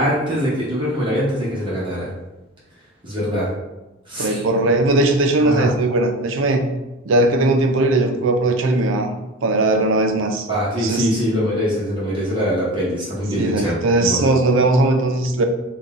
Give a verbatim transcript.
Antes de que, yo creo que me la vi antes de que se la ganara. Es verdad. Por ahí, por ahí. No, de hecho, de hecho, no sé, es Ajá. muy buena. De hecho, me, ya que tengo un tiempo libre, yo voy a aprovechar y me voy a poner a verlo una vez más. Ah, y sí, Entonces, sí, lo merece, se lo merece la, la peli, está muy bien sí, exacto. hecha, muy Entonces, nos, bonita. nos vemos entonces.